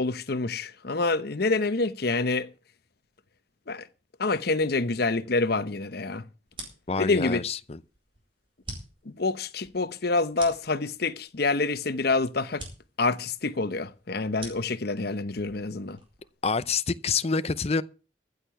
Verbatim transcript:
oluşturmuş ama ne denebilir ki yani ben ama kendince güzellikleri var yine de ya. Var Dediğim ya. gibi boks, kickboks biraz daha sadistik, diğerleri ise biraz daha artistik oluyor. Yani ben o şekilde değerlendiriyorum en azından. Artistik kısmına katılıyorum.